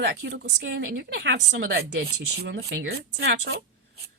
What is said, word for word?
that cuticle skin, and you're going to have some of that dead tissue on the finger. It's natural.